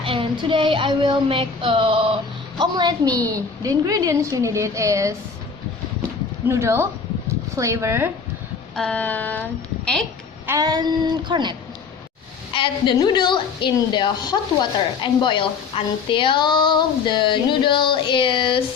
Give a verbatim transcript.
And today I will make a omelette mee. The ingredients you needed is noodle, flavor, uh, egg, and cornet. Add the noodle in the hot water and boil until the noodle is